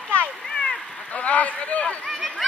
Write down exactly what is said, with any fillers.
Kijk.